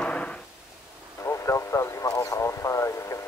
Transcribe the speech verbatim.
Ruf Delta Lima Alpha Alpha, you can